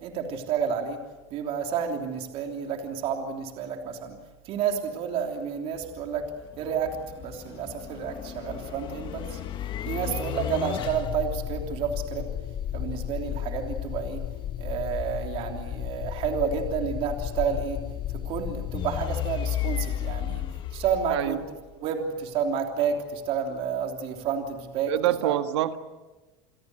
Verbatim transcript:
انت بتشتغل عليه بيبقى سهل بالنسبه لي لكن صعب بالنسبه لك. مثلا في ناس بتقول ناس بتقول لك الرياكت، بس للاسف الرياكت شغال فرونت اند بس. في ناس تقول لك انا هشتغل تايب سكريبت وجافا سكريبت. فبالنسبه لي الحاجات دي بتبقى ايه آه يعني آه حلوه جدا لانها بتشتغل ايه في كل، بتبقى حاجه اسمها ريسبونسيف، يعني تشتغل معاك أيوة. ويب، تشتغل معاك باك، تشتغل قصدي فرونت مش باك، تقدر توظف